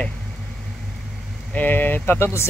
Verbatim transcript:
É, tá dando zero.